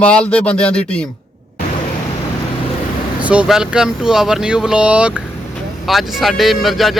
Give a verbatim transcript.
ਮਾਲ ਦੇ ਬੰਦਿਆਂ ਦੀ team. So welcome to our new vlog. ਅੱਜ ਸਾਡੇ ਮਿਰਜ਼ਾ